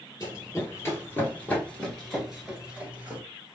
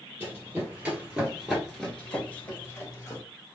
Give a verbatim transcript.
(no speech)